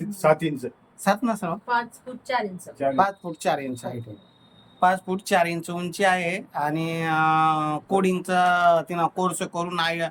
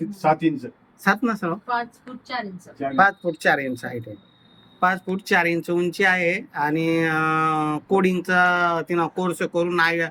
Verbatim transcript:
सात इंच सात नसणार पाच फूट चार इंच पाच फूट चार इंच हाईट आहे. पाच फूट चार इंच उंची आहे आणि कोडिंगचा तिनं कोर्स करून आय